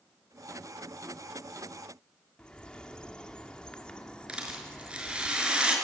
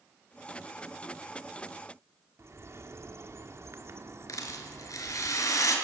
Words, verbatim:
(no speech)